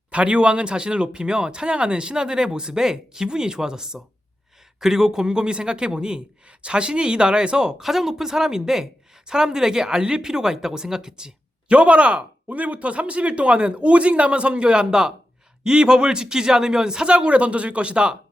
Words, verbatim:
다리오 왕은 자신을 높이며 찬양하는 신하들의 모습에 기분이 좋아졌어. 그리고 곰곰이 생각해보니 자신이 이 나라에서 가장 높은 사람인데 사람들에게 알릴 필요가 있다고 생각했지. 여봐라! 오늘부터 삼십 일 동안은 오직 나만 섬겨야 한다. 이 법을 지키지 않으면 사자굴에 던져질 것이다.